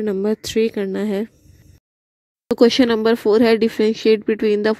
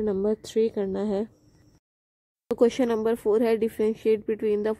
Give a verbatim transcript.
Number three करना है। तो क्वेश्चन नंबर फोर है डिफरेंशिएट बिटवीन द